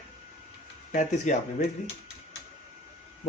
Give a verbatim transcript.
पैंतीस की आपने बेच दी।